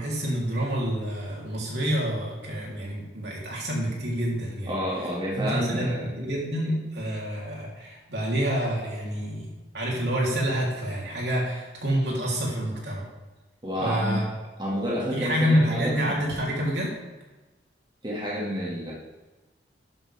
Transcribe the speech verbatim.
باحس إن الدراما ال المصرية ك يعني بقت أحسن بكتير جدًا يعني، آه، آه، هي مسلسلات فعلًا كتير جدًا آآ، بقى ليها يعني عارف اللي هو رسالة هادفة يعني حاجة تكون بتأثّر في المجتمع، هو ف على على مدار الأفلام في حاجة من المصرية الحاجات دي فعلًا عدِّت عليك قبل كده؟ في حاجة من ال